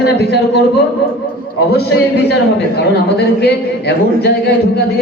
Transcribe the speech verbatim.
বিচার করব, অবশ্যই এই বিচার হবে, কারণ আমাদেরকে এমন জায়গায় ঢোকা দিয়ে